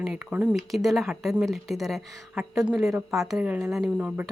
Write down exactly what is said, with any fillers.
ಇಟ್ಕೊಂಡು ಮಿಕ್ಕಿದ್ದೆಲ್ಲ ಹಟ್ಟದ ಮೇಲೆ ಇಟ್ಟಿದ್ದಾರೆ. ಹಟ್ಟದ ಮೇಲೆ ಇರೋ ಪಾತ್ರೆಗಳನ್ನೆಲ್ಲ ನೀವು ನೋಡ್ಬಿಟ್ರೆ